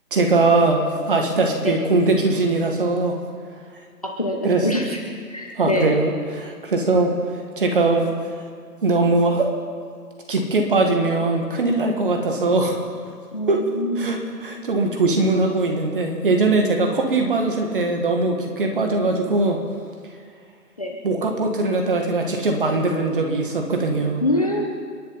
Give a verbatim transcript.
제가 아시다시피 공대 출신이라서 아, 그래요? 그래서 아 네. 그래요. 그래서 제가 너무 깊게 빠지면 큰일 날 것 같아서 조금 조심은 하고 있는데 예전에 제가 커피 빠졌을 때 너무 깊게 빠져가지고 네. 모카포트를 갖다가 제가 직접 만드는 적이 있었거든요. 음.